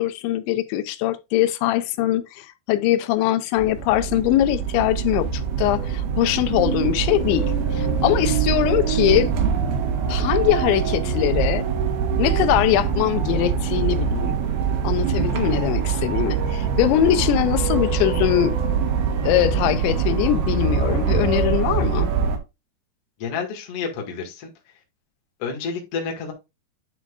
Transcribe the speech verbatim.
dursun, bir iki üç dört diye saysın. Hadi falan sen yaparsın. Bunlara ihtiyacım yok. Çok da hoşnut olduğum bir şey değil. Ama istiyorum ki hangi hareketleri ne kadar yapmam gerektiğini bileyim. Anlatabildim mi ne demek istediğimi? Ve bunun içinde nasıl bir çözüm e, takip etmeliyim bilmiyorum. Bir önerin var mı? Genelde şunu yapabilirsin. Öncelikle ne kadar